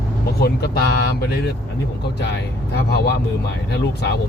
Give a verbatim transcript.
บางคนก็ตามไปเรื่อยๆอันนี้ผมเข้าใจถ้าภาวะมือใหม่ถ้าลูกสาวผม